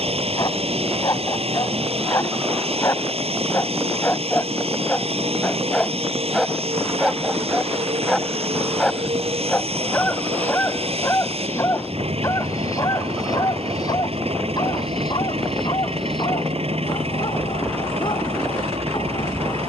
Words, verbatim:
(no speech)